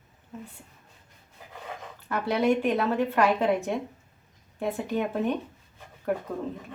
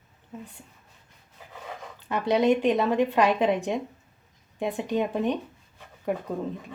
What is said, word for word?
असे आपल्याला हे तेलामध्ये फ्राय करायचे आहेत, त्यासाठी आपण हे कट करून घेतलं.